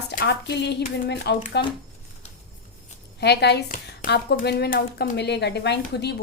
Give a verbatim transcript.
आपके लिए ही win win outcome है गाइस, आपको विन विन आउटकम मिलेगा। डिवाइन खुद ही